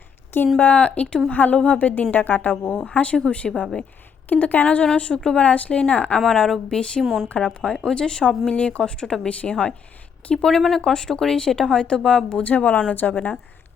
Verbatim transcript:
কিংবা একটু ভালোভাবে দিনটা কাটাবো, হাসি খুশিভাবে। কিন্তু কেন যেন শুক্রবার আসলেই না আমার আরও বেশি মন খারাপ হয়। ওই যে সব মিলিয়ে কষ্টটা বেশি হয়। কী পরিমাণে কষ্ট করি সেটা হয়তো বা বুঝে বলানো যাবে না।